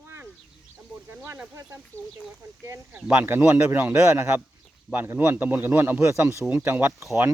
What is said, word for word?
ตำบลกระนวนอำเภอซ้ำสูงจังหวัดขอนแก่นค่ะบ้านกระนวนเด้อพี่น้องเด้อนะครับบ้านกระนวนตำบลกระนวนอำเภอซ้ำสูงจังหวัดขอน